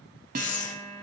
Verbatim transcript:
(no speech)